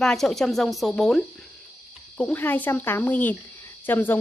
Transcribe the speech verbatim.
Và chậu châm rồng số bốn cũng hai trăm tám mươi nghìn. Châm rồng